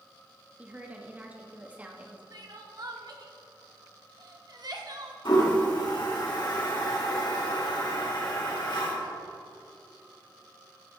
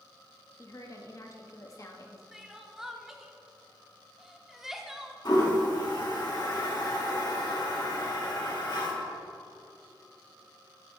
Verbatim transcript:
He heard an inarticulate sound in his... They don't love me! They don't...